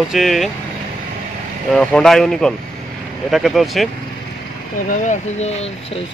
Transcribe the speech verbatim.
হচ্ছে Honda unicorn, এটা কত আছে?